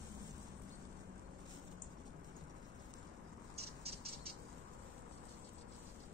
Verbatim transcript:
(no speech)